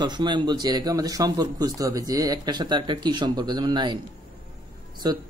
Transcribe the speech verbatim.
সবসময় আমি বলছি এরকম আমাদের সম্পর্ক খুঁজতে হবে যে একটার সাথে আরেকটা কি সম্পর্ক, যেমন নাইন। সো